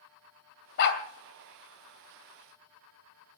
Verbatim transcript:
(no speech)